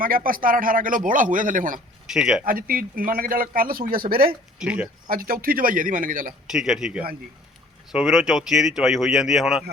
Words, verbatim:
ਮੰਗੇ ਆਪਾਂ ਸਤਾਰਾਂ ਅਠਾਰਾਂ ਕਿਲੋ ਬੋਲਾ ਹੋਇਆ ਥੱਲੇ ਹੁਣ ਠੀਕ ਹੈ ਅੱਜ ਤੀ ਮੰਨ ਕੇ ਚੱਲ ਕੱਲ ਸੂਈ ਆ ਸਵੇਰੇ ਠੀਕ ਹੈ ਅੱਜ ਚੌਥੀ ਚਵਾਈ ਇਹਦੀ ਮੰਨ ਕੇ ਚੱਲ ਠੀਕ ਹੈ ਠੀਕ ਹੈ ਹਾਂਜੀ ਸੋ ਵੀਰੋ ਚੌਥੀ ਇਹਦੀ ਚਵਾਈ ਹੋਈ ਜਾਂਦੀ ਹੈ ਹੁਣ